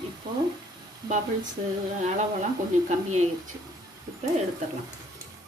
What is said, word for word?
இப்போது பபிள்ஸு அளவெல்லாம் கொஞ்சம் கம்மியாகிடுச்சு. இப்போ எடுத்துடலாம்.